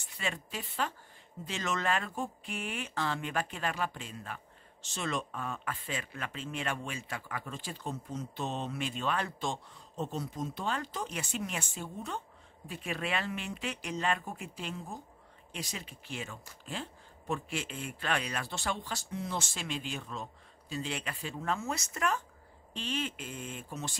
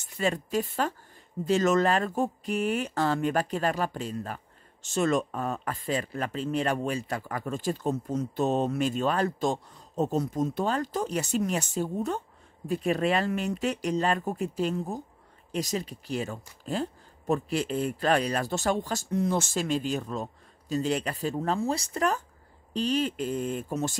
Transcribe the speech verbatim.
certeza de lo largo que uh, me va a quedar la prenda. Solo uh, hacer la primera vuelta a crochet con punto medio alto o con punto alto y así me aseguro de que realmente el largo que tengo es el que quiero, ¿eh? Porque eh, claro, en las dos agujas no sé medirlo, tendría que hacer una muestra y eh, como si